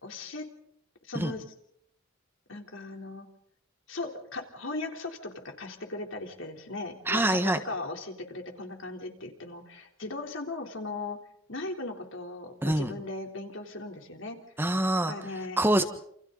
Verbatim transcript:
教えその、なんかあの、そか翻訳ソフトとか貸してくれたりしてですね、言いはいはい。方とかを教えてくれてこんな感じって言っても、自動車のその内部のことをうん。自分で勉強するんですよね。だかああ、らね、こう